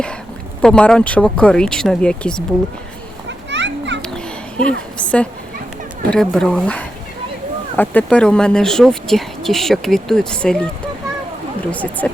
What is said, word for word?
помаранчево-коричневі якісь були. І все перебрала. А тепер у мене жовті, ті, що квітують все літо. Друзі, це